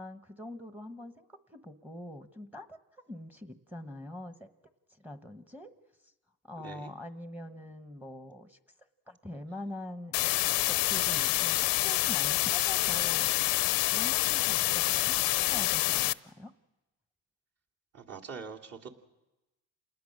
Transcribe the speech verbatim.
그 정도로 한번 생각해 보고 좀 따뜻한 음식 있잖아요. 샌드위치라든지 어 네. 아니면은 뭐 식사가 될 만한 것들을 요즘 쿠팡에서 많이 찾아서 그런 것들도 우리가 좀 해 먹어야 되지 않을까요? 아 맞아요. 저도